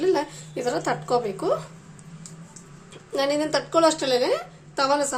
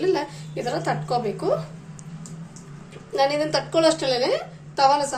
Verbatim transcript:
ಇಲ್ಲ ಈ ತರ ತಟ್ಕೋಬೇಕು. ನಾನು ಇದನ್ನ ತಟ್ಕೊಳ್ಳೋ ಅಷ್ಟರಲ್ಲೇ ತವನ